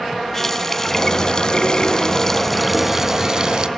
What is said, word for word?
(no speech)